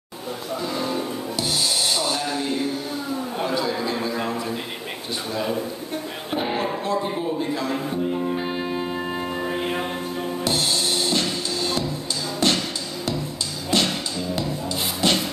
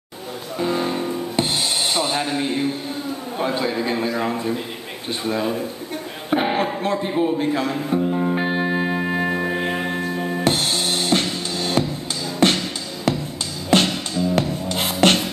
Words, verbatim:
Oh, had to meet you. I'll play it again later on too, just for that. More, more people will be coming.